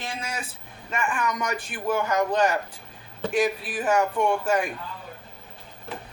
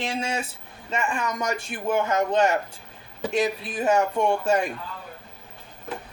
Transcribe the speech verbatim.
in this, not how much you will have left if you have full thing.